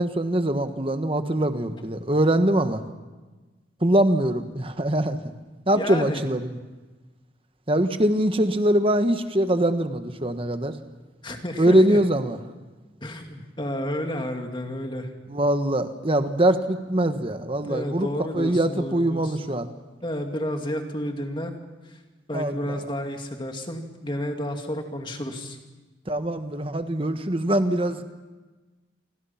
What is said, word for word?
En son ne zaman kullandım hatırlamıyorum bile. Öğrendim ama kullanmıyorum. Yani ne yapacağım Yani açıları? Ya üçgenin iç açıları bana hiçbir şey kazandırmadı şu ana kadar. Öğreniyoruz ama. ha, öyle harbiden öyle. Vallahi ya bu ders bitmez ya. Vallahi Evet vurup doğru kafayı diyorsun yatıp doğru uyumalı diyorsun. şu an. Evet, biraz yat uyu dinlen. Belki biraz Allah. daha iyi hissedersin. Gene daha sonra konuşuruz. Tamamdır. Hadi görüşürüz. Ben biraz